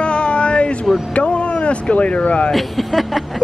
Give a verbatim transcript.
Guys, we're going on an escalator ride.